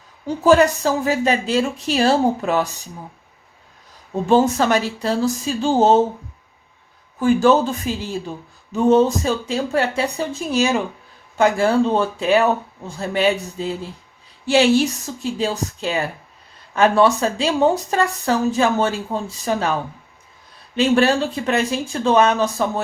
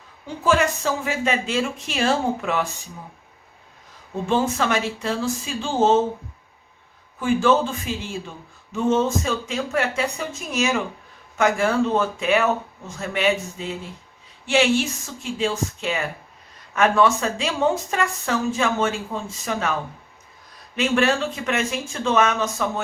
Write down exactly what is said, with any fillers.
um coração verdadeiro que ama o próximo. O bom samaritano se doou, cuidou do ferido, doou seu tempo e até seu dinheiro, pagando o hotel, os remédios dele. E é isso que Deus quer, a nossa demonstração de amor incondicional. Lembrando que para a gente doar nosso amor